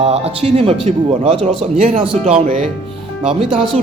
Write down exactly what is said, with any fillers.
အချင်းနဲ့မဖြစ်ဘူးပေါ့နော်ကျွန်တော်ဆိုအမြဲတမ်းဆွတောင်းတယ်နော်မိသားစု